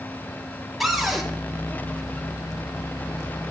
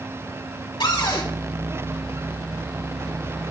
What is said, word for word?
(no speech)